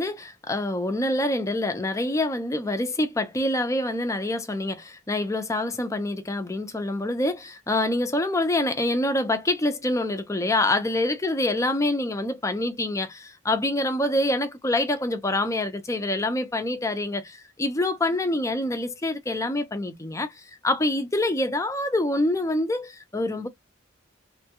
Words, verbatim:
அ ஒண்ணு இல்ல, ரெண்டு இல்ல. நெறைய வந்து வரிசை பட்டியலாவே வந்து நெறையா சொன்னீங்க. நான் இவ்ளோ சாகசம் பண்ணியிருக்கேன் அப்படின்னு சொல்லும்பொழுது, அ நீங்க சொல்லும்பொழுது என என்னோட பக்கெட் லிஸ்ட்டுன்னு ஒண்ணு இருக்கும் இல்லையா? அதுல இருக்கிறது எல்லாமே நீங்க வந்து பண்ணிட்டீங்க. அப்படிங்கிறம்போது எனக்கு லைட்டா கொஞ்சம் பொறாமையா இருக்கு. ச்சே இவரு எல்லாமே பண்ணிட்டாரே எங்க இவ்ளோ பண்ண நீங்க இந்த லிஸ்ட்ல இருக்க எல்லாமே பண்ணிட்டீங்க. அப்ப இதுல ஏதாவது ஒண்ணு வந்து அ ரொம்ப